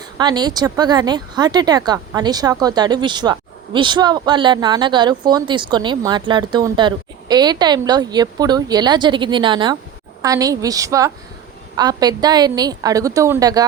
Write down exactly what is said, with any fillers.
అని చెప్పగానే హార్ట్ అటాకా అని షాక్ అవుతాడు విశ్వ. విశ్వ వాళ్ళ నాన్నగారు ఫోన్ తీసుకొని మాట్లాడుతూ ఉంటారు. ఏ టైంలో ఎప్పుడు ఎలా జరిగింది నాన్న అని విశ్వ ఆ పెద్ద ఆయన్ని అడుగుతూ ఉండగా